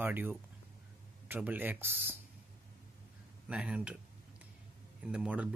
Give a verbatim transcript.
audio Treble X nine hundred in the model